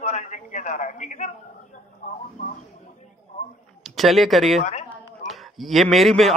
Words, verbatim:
द्वारा रिजेक्ट किया जा रहा है। ठीक है सर, चलिए करिए। ये मेरी में